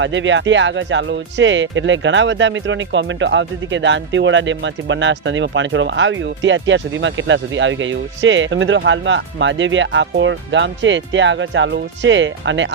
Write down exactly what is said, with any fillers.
આવ્યા તે આગળ ચાલુ છે। એટલે ઘણા બધા મિત્રોની કોમેન્ટો આવતી હતી કે દાંતીવાડા ડેમમાંથી બનાસ નદીમાં પાણી છોડવામાં આવ્યું તે અત્યાર સુધીમાં કેટલા સુધી આવી ગયું છે। તો મિત્રો હાલમાં મહાદેવિયા આકોળ ગામ છે તે આગળ ચાલુ છે અને